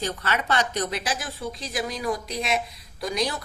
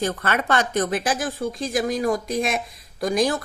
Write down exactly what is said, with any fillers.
हो, उखाड़ पाते हो? बेटा जब सूखी जमीन होती है तो नहीं